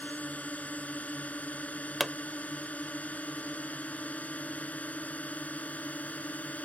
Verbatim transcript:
(no speech)